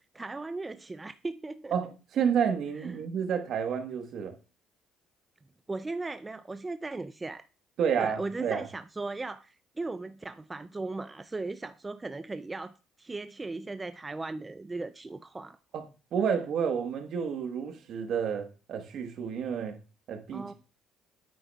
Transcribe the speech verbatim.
台湾热起来。哦，现在您您是在台湾就是了。我现在没有，我现在在纽西兰。对啊，对我就是在想说要，啊、因为我们讲繁中嘛，所以想说可能可以要贴切一下在台湾的这个情况。哦，不会不会，我们就如实的呃叙述，因为呃毕竟。哦